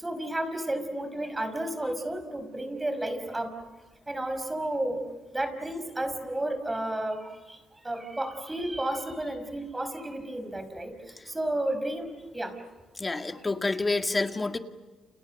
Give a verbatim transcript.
So we have to self motivate others also to bring their life up, and also that brings us more uh, uh, po- feel possible and feel positivity in that, right? So dream, yeah. Yeah, to cultivate self motivation